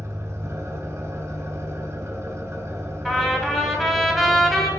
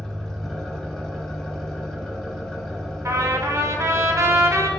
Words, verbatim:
(no speech)